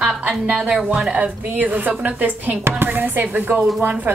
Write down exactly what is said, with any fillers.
up another one of these. Let's open up this pink one. We're gonna save the gold one for